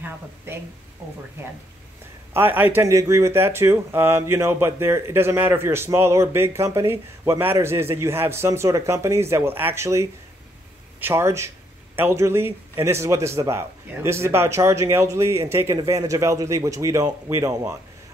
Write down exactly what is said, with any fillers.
have a big overhead. I, I tend to agree with that too, um, you know, but there, it doesn't matter if you're a small or big company. What matters is that you have some sort of companies that will actually charge elderly, and this is what this is about. Yeah. This is about charging elderly and taking advantage of elderly, which we don't we don't want.